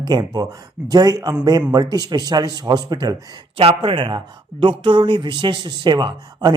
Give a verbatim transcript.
camp જય Ambe multi specialist hospital ચાપરડાના ડૉક્ટરોની વિશેષ સેવા અને